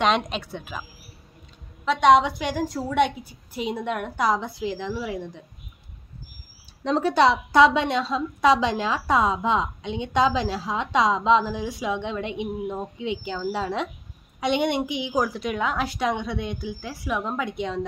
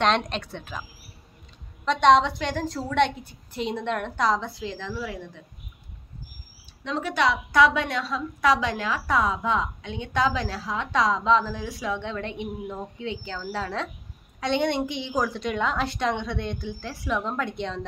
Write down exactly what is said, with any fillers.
sand, et cetera. അപ്പോൾ താപസ്വേദം ചൂടാക്കി ചെയ്യുന്നതാണ് താപസ്വേദ എന്ന് പറയുന്നത്. നമുക്ക് തപനഹം തപന താപ അല്ലെങ്കിൽ തപനഹ താപ എന്നുള്ളൊരു ശ്ലോകം ഇവിടെ നോക്കി വെക്കാവുന്നതാണ്. അല്ലെങ്കിൽ നിങ്ങൾക്ക് ഈ കൊടുത്തിട്ടുള്ള അഷ്ടാംഗ ഹൃദയത്തിലത്തെ ശ്ലോകം പഠിക്കാവുന്നതാണ്.